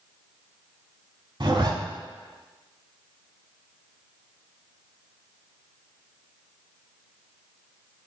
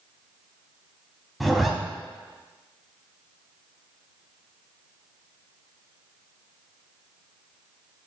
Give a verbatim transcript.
(no speech)